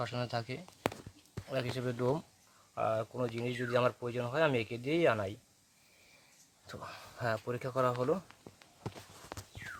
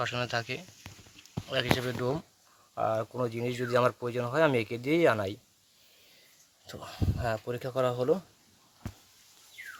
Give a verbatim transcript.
বসানো থাকে এক হিসেবে ডোম। আর কোনো জিনিস যদি আমার প্রয়োজন হয় আমি একে দিয়েই আনাই। তো হ্যাঁ, পরীক্ষা করা হলো।